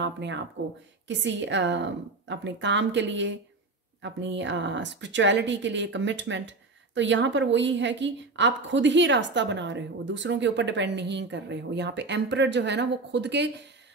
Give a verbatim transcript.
अपने आप को किसी अपने काम के लिए, अपनी स्पिरिचुअलिटी के लिए कमिटमेंट, तो यहाँ पर वही है कि आप खुद ही रास्ता बना रहे हो, दूसरों के ऊपर डिपेंड नहीं कर रहे हो। यहाँ पे एम्परर जो है ना वो खुद के